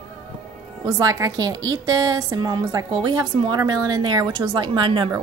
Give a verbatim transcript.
was like, I can't eat this, and Mom was like, well, we have some watermelon in there, which was like my number